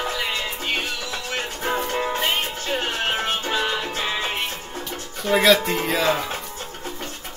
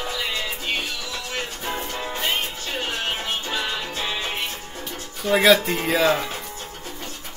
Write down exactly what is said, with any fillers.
So I got the uh,